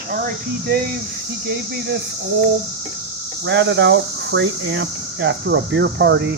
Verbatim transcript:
R I P Dave, he gave me this old ratted out crate amp after a beer party.